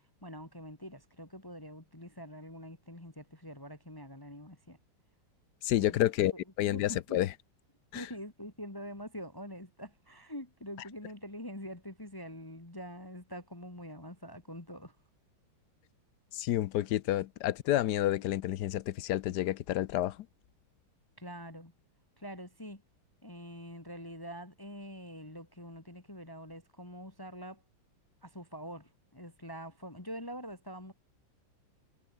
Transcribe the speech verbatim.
Bueno, aunque mentiras, creo que podría utilizar alguna inteligencia artificial para que me haga la animación. Sí, yo creo que Estoy- hoy en día se puede. Sí, estoy siendo demasiado honesta. Creo que la inteligencia artificial ya está como muy avanzada con todo. Sí, un poquito. ¿A ti te da miedo de que la inteligencia artificial te llegue a quitar el trabajo? Claro, claro, sí. Eh, en realidad, eh, lo que uno tiene que ver ahora es cómo usarla a su favor. Es la forma. Yo la verdad estaba